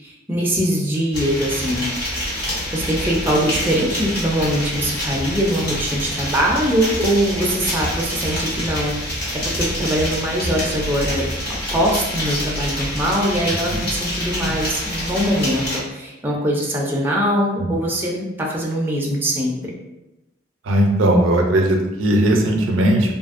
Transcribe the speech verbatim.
nesses dias, assim? Você tem feito algo diferente do que normalmente você faria numa rotina de trabalho? Ou você sabe, você sente que não, é porque eu estou trabalhando mais horas agora após o meu trabalho normal e aí ela tem sentido mais no momento? É uma coisa sazonal ou você está fazendo o mesmo de sempre? Ah, então, eu acredito que recentemente